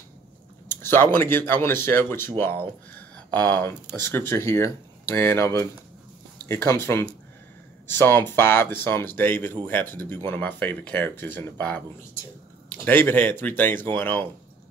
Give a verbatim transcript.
So I want to give, I want to share with you all um, a scripture here, and I'm a, it comes from Psalm five. The psalmist David, who happens to be one of my favorite characters in the Bible. Me too. David had three things going on.